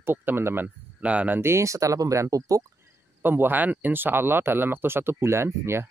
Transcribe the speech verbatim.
pupuk teman-teman. Nah nanti setelah pemberian pupuk, pembuahan insya Allah dalam waktu satu bulan ya,